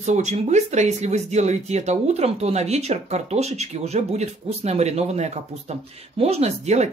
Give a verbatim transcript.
Очень быстро, если вы сделаете это утром, то на вечер к картошечке уже будет вкусная маринованная капуста. Можно сделать